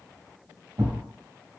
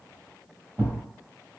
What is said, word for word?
(no speech)